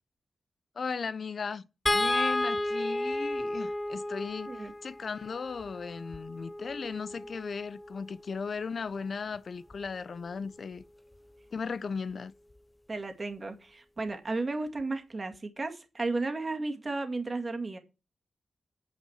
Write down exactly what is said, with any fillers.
Hola amiga, bien, aquí estoy Mm. checando en mi tele, no sé qué ver, como que quiero ver una buena película de romance. ¿Qué me recomiendas? Te la tengo. Bueno, a mí me gustan más clásicas. ¿Alguna vez has visto Mientras dormía?